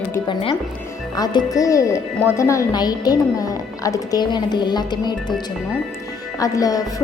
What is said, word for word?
Ready பண்ணேன். அதுக்கு மொதல் நாள் நைட்டே நம்ம அதுக்கு தேவையானது எல்லாத்தையுமே எடுத்து வச்சிடணும். அதில்